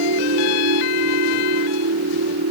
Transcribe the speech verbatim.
(no speech)